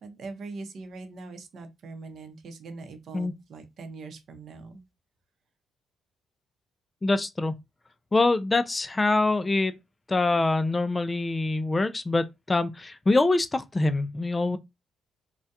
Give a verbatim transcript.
Whatever you see right now is not permanent. He's gonna Mm, evolve like ten years from now. that's true. Well, that's how it uh, normally works. But um, we always talk to him. We all